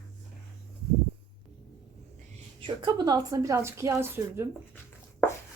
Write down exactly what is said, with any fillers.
Şöyle kabın altına birazcık yağ sürdüm.